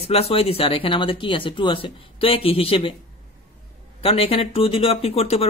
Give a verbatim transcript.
plus Y দিছে আর এখানে আমাদের কি আছে টু আছে, তো একই হিসেবে, কারণ এখানে টু দিলেও আপনি করতে পারবেন